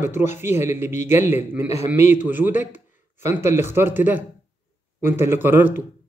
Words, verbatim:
بتروح فيها للي بيجلل من أهمية وجودك، فأنت اللي اخترت ده وأنت اللي قررته.